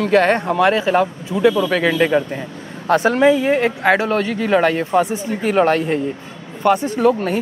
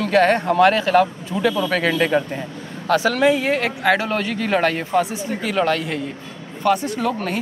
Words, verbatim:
क्या है, हमारे खिलाफ झूठे प्रोपेगेंडे करते हैं। असल में ये एक आइडियोलॉजी की लड़ाई है, फासिस्ट की लड़ाई है। ये फासिस्ट लोग नहीं